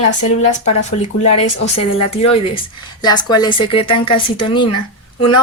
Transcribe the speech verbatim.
las células parafoliculares o C de la tiroides, las cuales secretan calcitonina, una